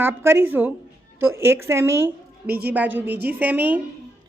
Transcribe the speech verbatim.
માપ કરીશું તો એક સેમી, બીજી બાજુ બીજી સેમી